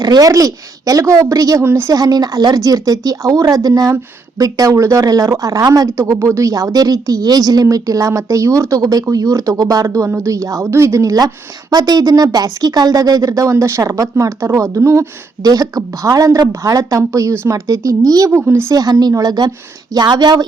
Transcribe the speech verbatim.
Rarely ಎಲ್ಗೋ ಒಬ್ಬರಿಗೆ ಹುಣಸೆ ಹಣ್ಣಿನ ಅಲರ್ಜಿ ಇರ್ತೈತಿ, ಅವ್ರು ಅದನ್ನ ಬಿಟ್ಟ ಉಳಿದವರೆಲ್ಲರೂ ಆರಾಮಾಗಿ ತಗೋಬಹುದು. ಯಾವುದೇ ರೀತಿ ಏಜ್ ಲಿಮಿಟ್ ಇಲ್ಲ, ಮತ್ತೆ ಇವ್ರು ತಗೋಬೇಕು ಇವ್ರು ತಗೋಬಾರ್ದು ಅನ್ನೋದು ಯಾವುದೂ ಇದನ್ನಿಲ್ಲ. ಮತ್ತೆ ಇದನ್ನ ಬ್ಯಾಸ್ಗಿ ಕಾಲದಾಗ ಇದ್ರದ ಒಂದು ಶರ್ಬತ್ ಮಾಡ್ತಾರೋ, ಅದನ್ನು ದೇಹಕ್ಕೆ ಭಾಳ ಅಂದ್ರೆ ಭಾಳ ತಂಪು ಯೂಸ್ ಮಾಡ್ತೈತಿ. ನೀವು ಹುಣಸೆ ಹಣ್ಣಿನೊಳಗ ಯಾವ್ಯಾವ